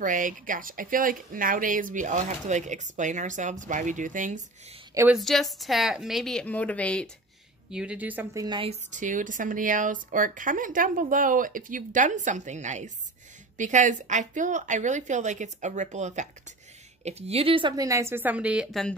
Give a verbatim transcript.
brag. Gosh, I feel like nowadays we all have to, like, explain ourselves why we do things. It was just to maybe motivate you to do something nice, too, to somebody else. Or comment down below if you've done something nice. Because I feel, I really feel like it's a ripple effect. If you do something nice for somebody, then